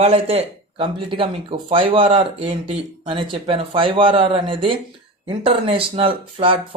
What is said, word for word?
వాళ్ళైతే కంప్లీట్గా మీకు ఫైవ్ ఆర్ ఆర్ ఏంటి అనేది చెప్పాను. ఫైవ్ ఆర్ ఆర్ అనేది ఇంటర్నేషనల్ ప్లాట్ఫామ్